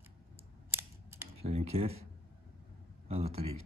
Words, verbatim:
شايفين كيف؟ هذا طريقته.